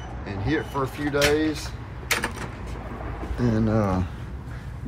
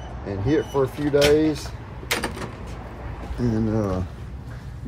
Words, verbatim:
and hit for a few days. And uh,